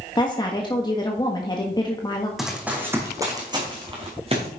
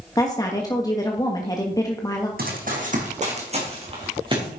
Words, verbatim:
Last night I told you that a woman had embittered my life.